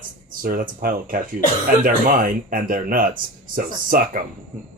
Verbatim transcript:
Sir, that's a pile of cashews, and they're mine, and they're nuts, so suck them.